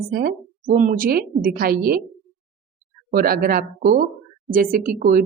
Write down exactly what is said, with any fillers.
है वो मुझे दिखाइए। और अगर आपको जैसे कि कोई